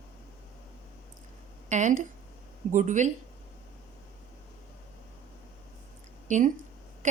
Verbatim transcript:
and goodwill in